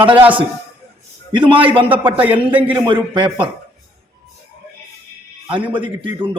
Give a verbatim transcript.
കടലാസ് ഇതുമായി ബന്ധപ്പെട്ട എന്തെങ്കിലും ഒരു പേപ്പർ അനുമതി കിട്ടിയിട്ടുണ്ടോ?